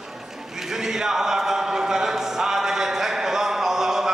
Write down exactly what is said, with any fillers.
Bütün ilahlardan kurtarıp sadece tek olan Allah'ı